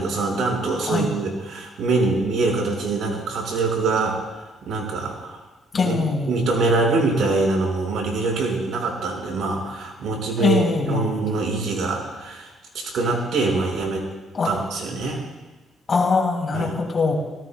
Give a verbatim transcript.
そのダンとそういう目に見える形でなんか活躍がなんか認められるみたいなのも、まあ、陸上競技なかったんで、まあ、モチベーションの維持がきつくなって、まあ、やめたんですよね。ああ、なるほど。